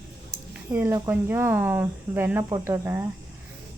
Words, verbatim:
இதில் கொஞ்சம் வெண்ணெய் போட்டுடுறேன்.